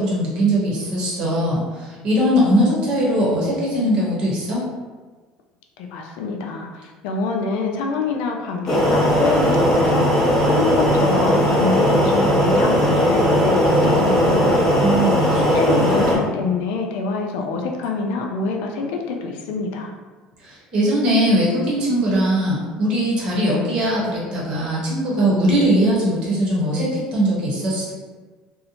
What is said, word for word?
좀 느낀 적이 있었어. 이런 언어적 차이로 어색해지는 경우도 있어? 네, 맞습니다. 영어는 상황이나 관계가 표현하는 방식이 달라져서 분위기가 충분히 당겨질 때가 있어요. 실제로 이런 차이 때문에 대화에서 어색함이나 오해가 생길 때도 있습니다. 예전에 외국인 친구랑 우리 자리 여기야 그랬다가 친구가 우리를 이해하지 못해서 좀 어색했던 적이 있었어.